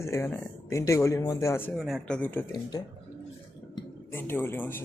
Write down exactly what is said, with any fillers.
এখানে তিনটে গলির মধ্যে আছে, মানে একটা দুটো তিনটে তিনটে গলির মধ্যে।